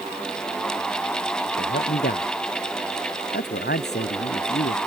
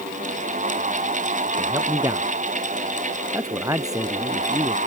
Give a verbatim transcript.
Help me God. That's what I'd say to you if you were